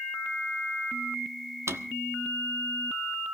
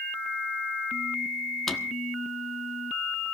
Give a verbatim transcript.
(no speech)